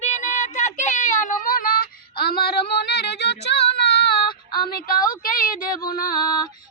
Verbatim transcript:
বিনে থাকে আনমনা আমার মনের যোচনা আমি কাউকেই দেব না